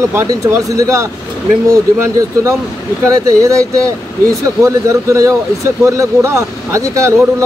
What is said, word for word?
పాటించవలసిందిగా మేము డిమాండ్ చేస్తున్నాం. ఇక్కడైతే ఏదైతే ఈ ఇసుక కోర్లు జరుగుతున్నాయో ఇసుక కోర్లు కూడా అధిక లోడు